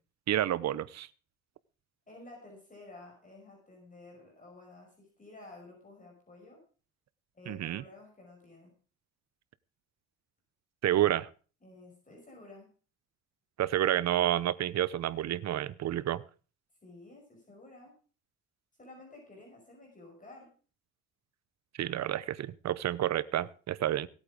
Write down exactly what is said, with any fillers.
Ir a los bolos. Es la tercera, es atender o bueno, asistir a grupos de apoyo en Ujú. problemas que no tiene. ¿Segura? Eh, estoy segura. ¿Estás segura que no, no fingió sonambulismo en público? Sí, estoy segura. Solamente querés hacerme equivocar. Sí, la verdad es que sí. Opción correcta. Está bien.